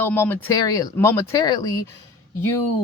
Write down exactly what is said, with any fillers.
momentarily, momentarily you